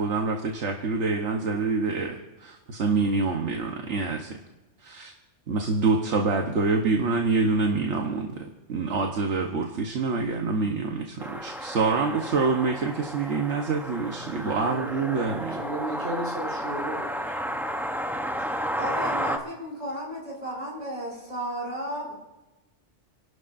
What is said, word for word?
بودم رفته چپی رو دقیقا زده دیده مثلا مینیون بیرونه. این از این مثلا دو تا بدگاهی بیرونن یه دونه مینا مونده. آدز ورولفیش اینه مگر نه مینیون میتونه باشه. سارا هم بود ترابل میکر کسی دیگه این نزد روش دیگه با هم رو در میاد. فکر میکنم اتفاقا به سارا